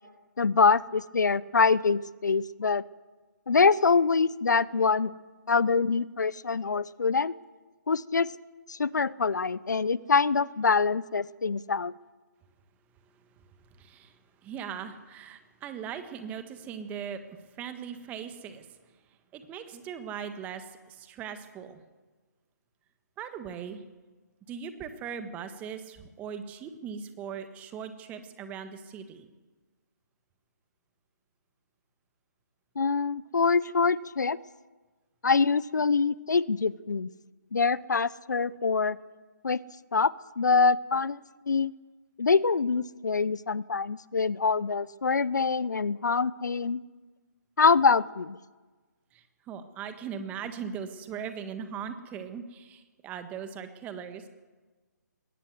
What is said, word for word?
The bus is their private space, but there's always that one elderly person or student who's just super polite, and it kind of balances things out. Yeah, I like noticing the friendly faces. It makes the ride less stressful. By the way, do you prefer buses or jeepneys for short trips around the city? Um, for short trips, I usually take jeepneys. They're faster for quick stops, but honestly, they can be scary sometimes with all the swerving and honking. How about you? Oh, I can imagine those swerving and honking. Yeah, those are killers.